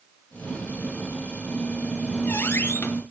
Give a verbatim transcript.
(no speech)